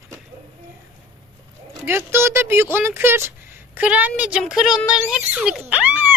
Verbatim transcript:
Göktuğ da büyük, onu kır. Kır anneciğim, kır onların hepsini. Aa!